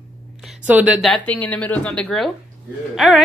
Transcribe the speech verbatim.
So the, that thing in the middle is on the grill? Yeah. All right.